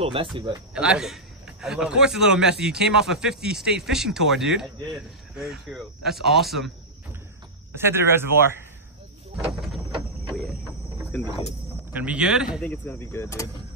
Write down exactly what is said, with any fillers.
A little messy, but I love I, it. I love of course, it. a little messy. You came off a fifty state fishing tour, dude. I did. Very true. That's awesome. Let's head to the reservoir. Oh, yeah. It's gonna be good. Gonna be good? I think it's gonna be good, dude.